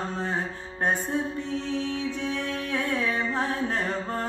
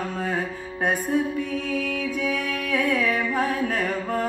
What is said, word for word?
रस पीजे भनवा।